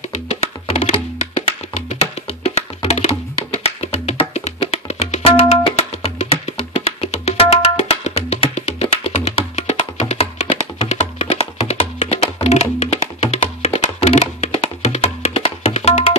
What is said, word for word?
(no speech)